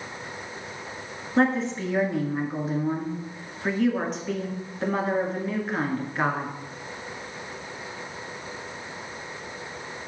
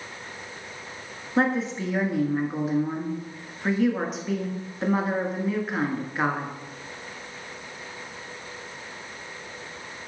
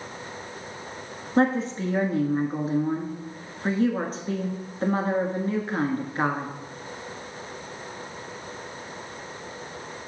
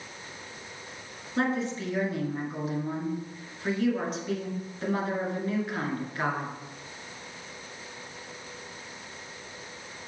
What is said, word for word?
Let this be your name, my golden one, for you are to be the mother of a new kind of God.